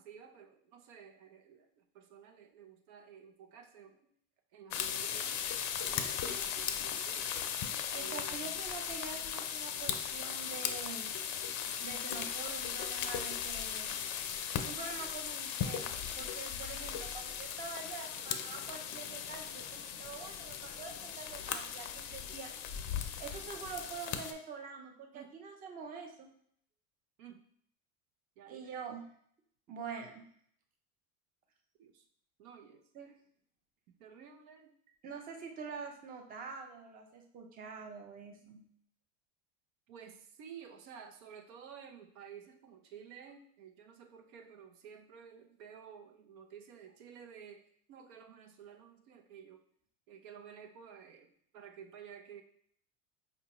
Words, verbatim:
pero no sé, a las personas les, les gusta eh, enfocarse en las Exacto, yo creo que ya es una cuestión de, de xenofobia, un problema con usted, porque por ejemplo, cuando yo estaba allá, mamá cualquier caso, yo bueno, me mandó a contar de paz, y aquí decía, estos seguro fueron venezolanos, porque aquí no hacemos eso. Mm. Ya, y ya. Yo, bueno. No, y es, sí. Es terrible. No sé si tú lo has notado o lo has escuchado eso. Pues sí, o sea, sobre todo en países como Chile, eh, yo no sé por qué, pero siempre veo noticias de Chile de, no, que los venezolanos no estoy aquello, eh, que los venecos, eh, para que para allá, que